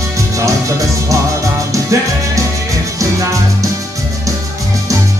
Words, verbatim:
Not the best part of the day tonight.